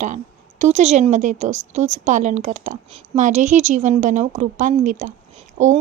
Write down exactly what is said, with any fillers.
प्राण. तूच जन्म देतोस, तूच पालन करता, माझेही जीवन बनव कृपान्विता. ओम